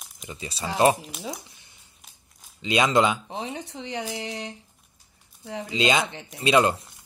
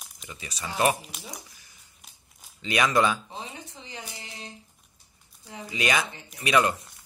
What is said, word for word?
Pero Dios santo. Liándola. Hoy nuestro día de... de abrir Lia... Míralo.